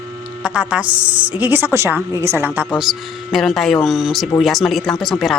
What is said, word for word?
patatas. Igigisa ko siya. Igigisa lang. Tapos, meron tayong sibuyas. Maliit lang to, isang piraso.